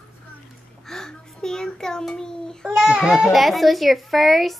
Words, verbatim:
Santa me. This was your first